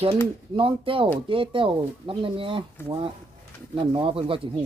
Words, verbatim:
เขียนน้องเต้วเจ๊เต้วนำในแม่หัวนั่นเนาะเพิ่นก็สิฮู้